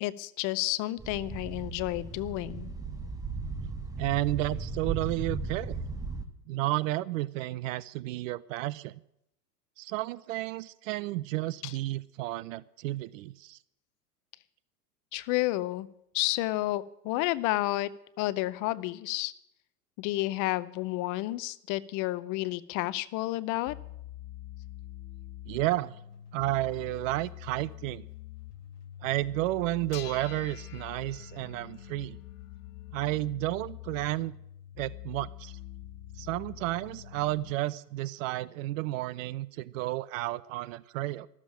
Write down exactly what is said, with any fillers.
It's just something I enjoy doing. And that's totally okay. Not everything has to be your passion. Some things can just be fun activities. True. So, what about other hobbies? Do you have ones that you're really casual about? Yeah, I like hiking. I go when the weather is nice and I'm free. I don't plan it much. Sometimes I'll just decide in the morning to go out on a trail.